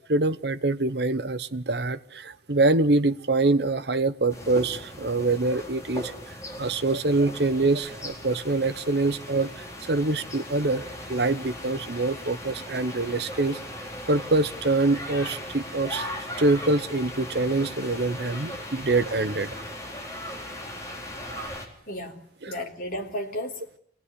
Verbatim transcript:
Freedom fighters remind us that when we define a higher purpose, uh, whether it is a social changes, a personal excellence, or service to others, life becomes more focused and realistic. Purpose turns obst- obstacles into challenges rather than dead-ended. Yeah, that freedom fighters